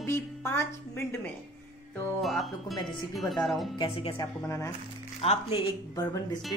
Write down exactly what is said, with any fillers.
भी पाँच मिनट में। तो आप लोग को मैं रेसिपी बता रहा हूँ कैसे कैसे आपको बनाना है। आप ले एक बर्बन बिस्किट